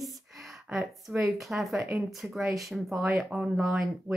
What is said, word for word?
uh, through clever integration via online